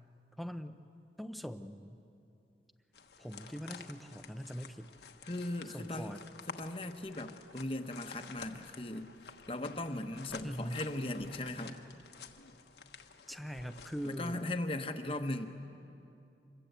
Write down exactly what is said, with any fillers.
เพราะมันต้องส่งผมคิดว่าน่าจะเป็นพอร์ตนะถ้าจะไม่ผิดคือส่งพอร์ตคือตอนแรกที่แบบโรงเรียนจะมาคัดมาคือเราก็ต้องเหมือนส่งพอร์ตให้โรงเรียนอีกใช่ไหมครับใช่ครับคือแล้วก็ให้โรงเรียนคัดอีกรอบหนึ่ง